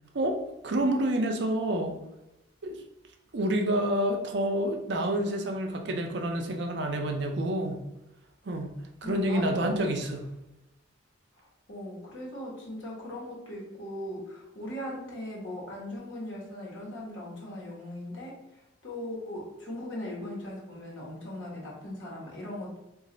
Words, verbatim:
어? 그럼으로 인해서 우리가 더 나은 세상을 갖게 될 거라는 생각을 안 해봤냐고. 어, 그런 음, 얘기 나도 한 적 맞아. 있어. 어, 그래서 진짜 그런 것도 있고, 우리한테 뭐 안중근 열사나 이런 사람들은 엄청난 영웅인데, 또 중국이나 일본 입장에서 보면 엄청나게 나쁜 사람, 막 이런 것